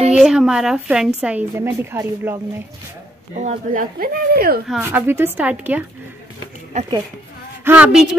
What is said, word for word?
ये हमारा front size है, मैं दिखा रही हूँ ब्लॉग में। ओ, आप ब्लॉग बना रहे हो? हाँ, अभी तो स्टार्ट किया। ओके, हाँ बीच में